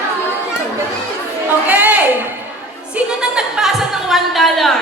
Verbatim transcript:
Okay. Sino na nagpasa ng one dollar?